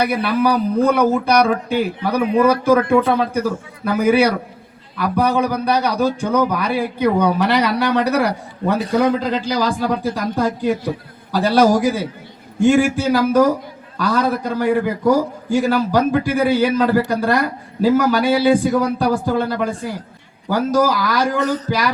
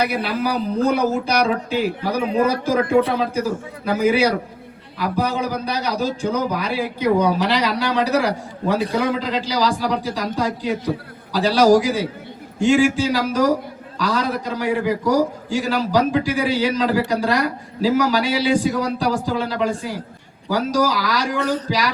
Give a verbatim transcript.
ಹಾಗೆ ನಮ್ಮ ಮೂಲ ಊಟ ರೊಟ್ಟಿ. ಮೊದಲು ಮೂವತ್ತು ರೊಟ್ಟಿ ಊಟ ಮಾಡ್ತಿದ್ರು ನಮ್ಮ ಹಿರಿಯರು. ಹಬ್ಬಗಳು ಬಂದಾಗ ಅದು ಚಲೋ ಭಾರಿ ಅಕ್ಕಿ. ಮನ್ಯಾಗ ಅನ್ನ ಮಾಡಿದ್ರೆ ಒಂದು ಕಿಲೋಮೀಟರ್ ಗಟ್ಟಲೆ ವಾಸನೆ ಬರ್ತಿತ್ತು, ಅಂತ ಅಕ್ಕಿ ಇತ್ತು. ಅದೆಲ್ಲ ಹೋಗಿದೆ. ಈ ರೀತಿ ನಮ್ದು ಆಹಾರದ ಕ್ರಮ ಇರಬೇಕು. ಈಗ ನಮ್ ಬಂದ್ಬಿಟ್ಟಿದ್ದೀರಿ, ಏನ್ ಮಾಡ್ಬೇಕಂದ್ರ ನಿಮ್ಮ ಮನೆಯಲ್ಲೇ ಸಿಗುವಂತ ವಸ್ತುಗಳನ್ನ ಬಳಸಿ. ಒಂದು ಆರೇಳು ಪ್ಯಾರ್